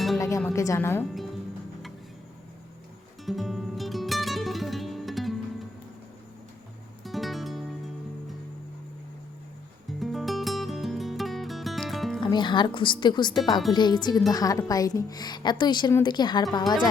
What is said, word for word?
কেমন লাগে আমাকে জানাও। আমি হার খুঁজতে খুঁজতে পাগল হয়ে গেছি, কিন্তু হার পাইনি। এত ইসের মধ্যে কি হার পাওয়া যায়?